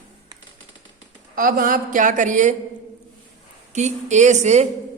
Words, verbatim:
अब आप क्या करिए कि ए से